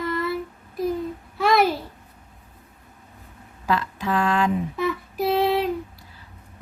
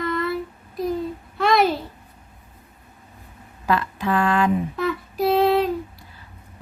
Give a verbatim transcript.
ให้ประทาน